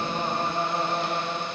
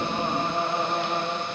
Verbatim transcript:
(no speech)